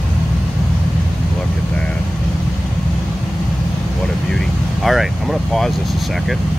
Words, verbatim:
Look at that. What a beauty. All right, I'm going to pause this a second.